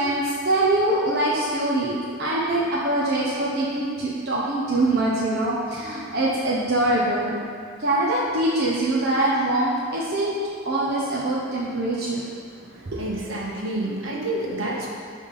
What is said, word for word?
friends, tell you life stories and then apologize for taking too, talking too much, you know. It's adorable. Canada teaches you that warmth isn't always about temperature. Exactly. I think that's